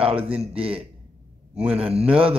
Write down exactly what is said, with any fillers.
dollars in debt when another